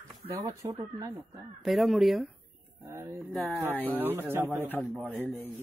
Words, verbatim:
देखो छोट उठ नहीं होता पैरा मुड़िया अरे नहीं बड़े खास बड़े ले